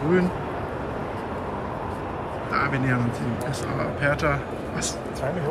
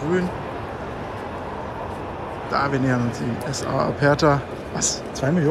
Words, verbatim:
grün. Da, wenn ihr dann sehen, S A Aperta. Was? zwei Millionen?